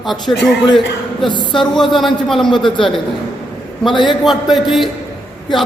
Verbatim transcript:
अक्षय ढोकळे, या सर्व जणांची मला मदत झालेली आहे. मला एक वाटतंय की